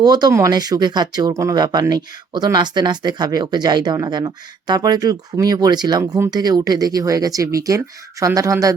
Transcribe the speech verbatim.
ও তো মনের সুখে খাচ্ছে, ওর কোনো ব্যাপার নেই, ও তো নাচতে নাচতে খাবে, ওকে যাই দাও না কেন। তারপর একটু ঘুমিয়ে পড়েছিলাম, ঘুম থেকে উঠে দেখি হয়ে গেছে বিকেল, সন্ধ্যা ঠন্ধ্যা